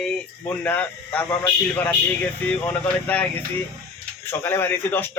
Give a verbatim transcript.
এই বন্যা, তারপর আমরা শিলপাড়া দিয়ে গেছি, অনেক অনেক জায়গায় গেছি। সকালে বাড়িয়েছি দশটা